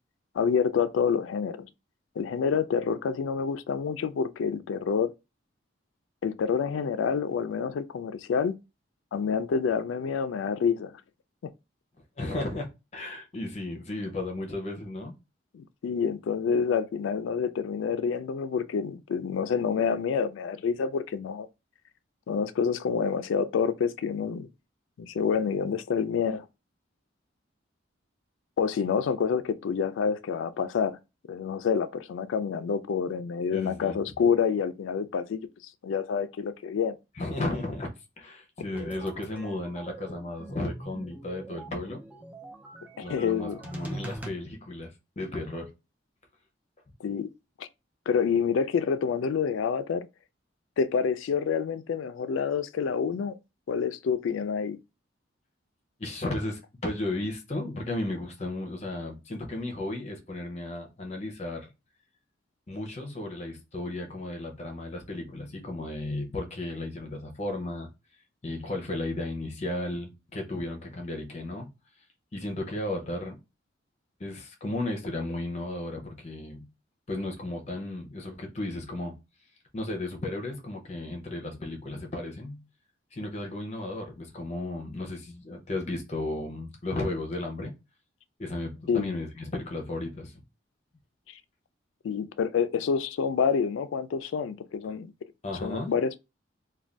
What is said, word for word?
abierto a todos los géneros. El género de terror casi no me gusta mucho porque el terror, el terror en general, o al menos el comercial, a mí antes de darme miedo me da risa. Y sí, sí, pasa muchas veces, ¿no? Sí, entonces al final no se termina riéndome porque, pues, no sé, no me da miedo, me da risa porque no, son unas cosas como demasiado torpes que uno dice, bueno, ¿y dónde está el miedo? O si no, son cosas que tú ya sabes que van a pasar. Entonces, no sé, la persona caminando por en medio de Sí, una sí, casa sí. oscura y al final del pasillo, pues ya sabe qué es lo que viene. Sí, eso que se mudan a la casa más recóndita de todo el pueblo. Lo, lo más Eso, común en las películas de terror. sí. Pero y mira que retomando lo de Avatar, ¿te pareció realmente mejor la dos que la uno? ¿Cuál es tu opinión ahí? Y pues, es- pues yo he visto, porque a mí me gusta mucho, o sea, siento que mi hobby es ponerme a analizar mucho sobre la historia, como de la trama de las películas, y como de por qué la hicieron de esa forma, y cuál fue la idea inicial, qué tuvieron que cambiar y qué no. Y siento que Avatar es como una historia muy innovadora, porque pues no es como tan, eso que tú dices, como, no sé, de superhéroes, como que entre las películas se parecen, sino que es algo innovador. Es como, no sé si ya te has visto Los Juegos del Hambre, esa me- también Sí, es de mis películas favoritas. sí, pero eh, esos son varios, ¿no? ¿Cuántos son? Porque son, son Ajá. varias.